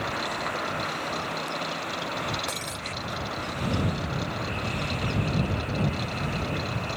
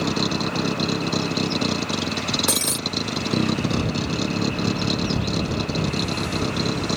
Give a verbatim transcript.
(no speech)